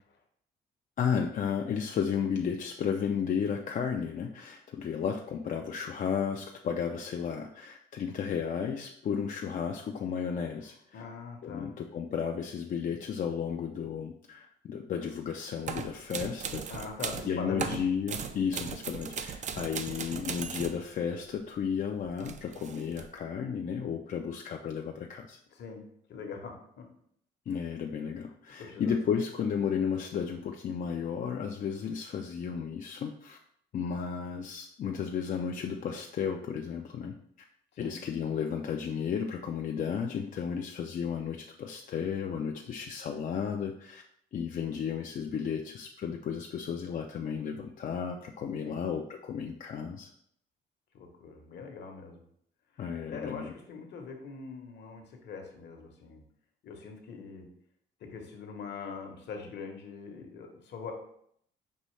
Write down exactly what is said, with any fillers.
Ah, hã, eles faziam bilhetes para vender a carne, né. Então tu ia lá, tu comprava o churrasco, tu pagava, sei lá, trinta reais por um churrasco com maionese. Ah, Então tá. tu comprava esses bilhetes ao longo do do da divulgação ali da festa, Ah, tá, e aí no antecipadamente. dia isso, antecipadamente. Aí no dia da festa tu ia lá para comer a carne, né, ou para buscar para levar para casa. Sim, que legal. É, era bem legal. Poxa, E deve ser depois, quando eu morei numa cidade um pouquinho maior, às vezes eles faziam isso, mas muitas vezes a noite do pastel, por exemplo, né? Eles sim. queriam levantar dinheiro para a comunidade, então eles faziam a noite do pastel, a noite do x-salada e vendiam esses bilhetes para depois as pessoas ir lá também levantar, para comer lá ou para comer em casa. Que loucura, bem legal mesmo. Ah, era É, bem eu acho que isso legal. tem muito a ver com aonde você cresce mesmo, assim. Eu sinto que ter crescido numa cidade grande, eu só